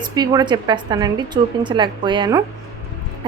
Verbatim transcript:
Recipe కూడా చెప్పేస్తానండి, చూపించలేకపోయాను.